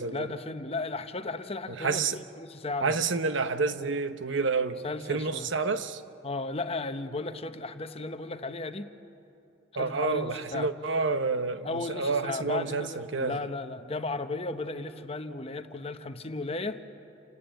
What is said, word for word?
لا ده فيلم، لا شويه احداث الحاجه حاسس نص ساعه. حاسس ان الاحداث دي طويله قوي. فيلم نص ساعه بس؟ اه لا اللي بقول لك شويه الاحداث اللي انا بقول لك عليها دي اه بحس ان اه اول نص ساعه حاسس ان هو مسلسل كده. لا لا لا جاب عربيه وبدا يلف بقى الولايات كلها ال خمسين ولايه